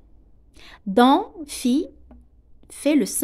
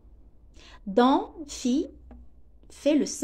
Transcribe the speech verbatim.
Dans, fi, fait le